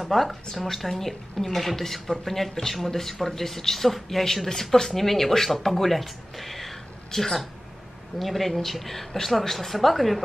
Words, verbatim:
собак, потому что они не могут до сих пор понять, почему до сих пор десять часов. Я еще до сих пор с ними не вышла погулять. Тихо, не вредничай. Пошла, вышла с собаками.